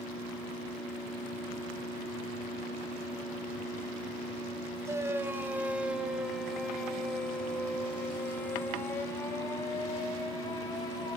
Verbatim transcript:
(no speech)